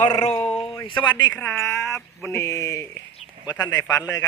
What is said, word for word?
อร่อยสวัสดีครับวันนี้บ่ท่านได้ฝันเลยครับ